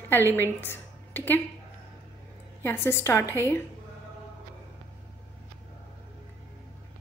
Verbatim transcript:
Elements, ठीक है। यहाँ से स्टार्ट है ये।